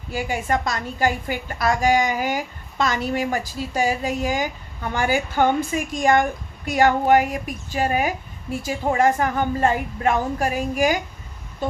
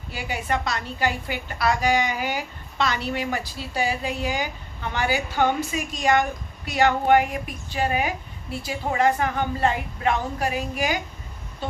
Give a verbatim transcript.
ये कैसा पानी का इफ़ेक्ट आ गया है, पानी में मछली तैर रही है। हमारे थंब से किया किया हुआ ये पिक्चर है। नीचे थोड़ा सा हम लाइट ब्राउन करेंगे तो